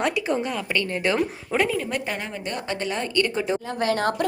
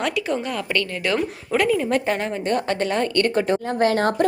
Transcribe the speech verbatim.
மாட்டிக்கோங்க அப்படின்னதும் உடனே நம்ம தானா வந்து அதெல்லாம் இருக்கட்டும் எல்லாம் வேணாம், அப்புறம்